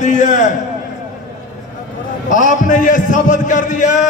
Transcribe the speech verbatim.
है, आपने ये साबित कर दिया है